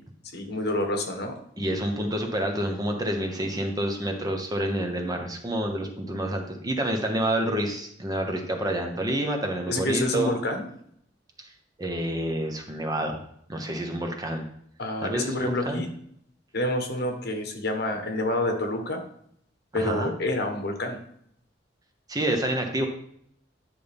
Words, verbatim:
Sí, muy doloroso, ¿no? Y es un punto súper alto, son como tres mil seiscientos metros sobre el nivel del mar, es como uno de los puntos más altos. Y también está el Nevado del Ruiz, el Nevado del Ruiz que por allá en Tolima, también es muy ¿Ese que eso es un bonito. volcán? Eh, es un nevado, no sé si es un volcán. Ah, Tal es vez que, es por un ejemplo, volcán. aquí tenemos uno que se llama el Nevado de Toluca, pero Ajá. era un volcán. Sí, está inactivo.